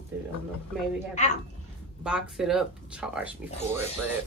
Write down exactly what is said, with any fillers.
I don't know, maybe have to box it up, charge me for it, but